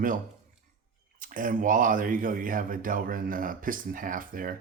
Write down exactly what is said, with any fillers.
mill. And voila, there you go. You have a Delrin uh, piston half there.